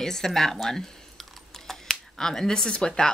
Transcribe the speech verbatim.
is the matte one. Um, and this is what that